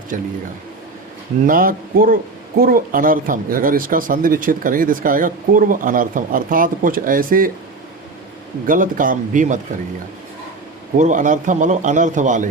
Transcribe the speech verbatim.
चलिएगा, ना कुर कुर्व अनर्थम, अगर इसका संधि विच्छेद करेंगे तो इसका आएगा कुर्व अनर्थम, अर्थात कुछ ऐसे गलत काम भी मत करिएगा। कुर्व अनर्थम मतलब अनर्थ वाले,